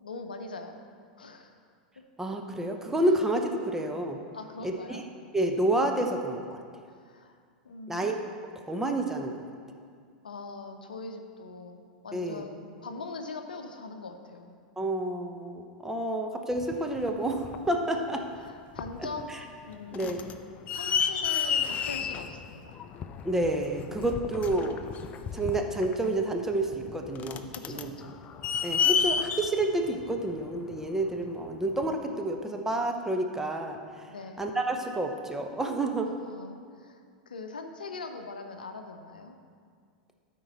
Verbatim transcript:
너무 많이 자요. 아 그래요? 그거는 강아지도 그래요. 아 그런가요? 애들이 예 노화돼서 그런 것 같아요. 나이 음. 들수록 더 많이 자는 것 같아요. 아 저희 집도 예. 완전 밥 먹는 시간 빼고 다 자는 것 같아요. 어. 어 갑자기 슬퍼지려고. 단점 네. 음 산책을 같이 할 수가 없어요. 네. 그것도 장단 장점이자 단점일 수 있거든요. 그쵸, 네. 그쵸. 예 해 줘 하기 싫을 때도 있거든요. 근데 얘네들은 뭐 눈 동그랗게 뜨고 옆에서 막 그러니까 안 네. 나갈 수가 없죠. 아 그 산책이라고 말하면 알아듣나요?